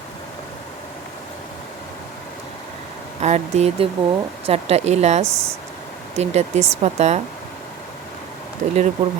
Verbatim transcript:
আর দিয়ে দেব চারটা এলাচ, তিনটা তেজপাতা। তেলের উপর